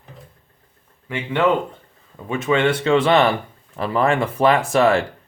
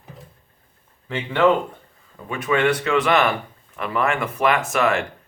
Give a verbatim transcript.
Make note of which way this goes on. On mine, the flat side.